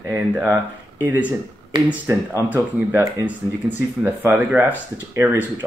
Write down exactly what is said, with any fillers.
And uh, it is an instant. I'm talking about instant. You can see from the photographs the areas which